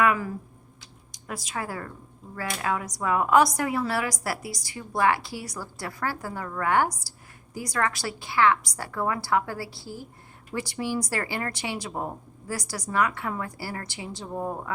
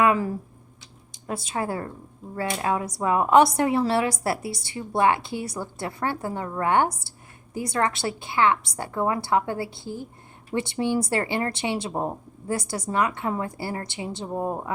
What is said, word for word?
Um, let's try the red out as well. Also, you'll notice that these two black keys look different than the rest. These are actually caps that go on top of the key, which means they're interchangeable. This does not come with interchangeable